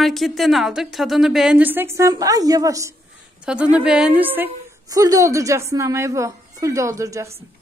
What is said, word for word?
Marketten aldık. Tadını beğenirsek sen... Ay yavaş. Tadını beğenirsek full dolduracaksın ama Ebu. Full dolduracaksın.